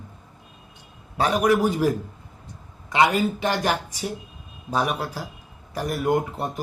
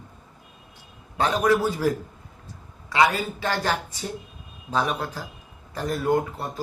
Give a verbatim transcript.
ভালো করে বুঝবেন, কারেন্টটা যাচ্ছে ভালো কথা, তাহলে লোড কত